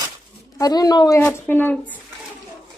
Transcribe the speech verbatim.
I didn't know we had peanuts.